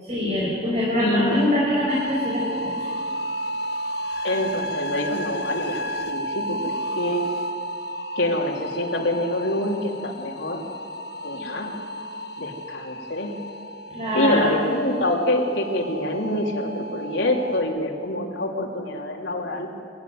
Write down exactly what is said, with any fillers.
Sí, el, porque durante el día prácticamente se ve todo eso. Entonces me dijo, no, vaya, sí, sí, tú crees que, que no necesitas venir los lunes, que estás mejor, hija, descanse. Claro. Y yo le había preguntado que, que querían iniciar otro proyecto y ver como otras oportunidades laborales.